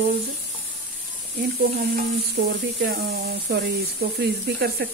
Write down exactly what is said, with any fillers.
इनको हम स्टोर भी सॉरी इसको फ्रीज भी कर सकते हैं।